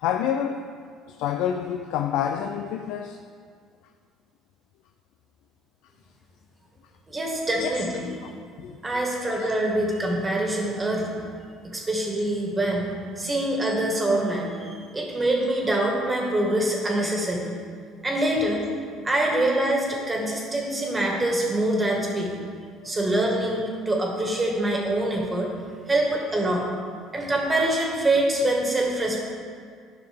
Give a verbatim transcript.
Have you ever struggled with comparison in fitness? Yes, definitely. I struggled with comparison early, especially when seeing others online. It made me doubt my progress unnecessarily. And later, I realized consistency matters more than speed. So learning to appreciate my own effort helped a lot. And comparison fades when self